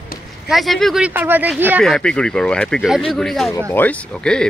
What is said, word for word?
Guys, happy Gudi Padwa dekhiye. Happy happy Gudi Padwa. Happy Gudi Padwa boys. Okay.